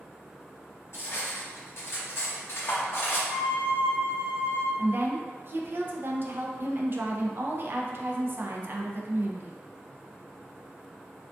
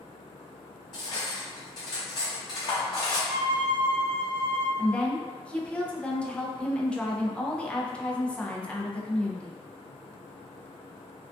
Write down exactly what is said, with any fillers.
And then he appealed to them to help him in driving all the advertising signs out of the community.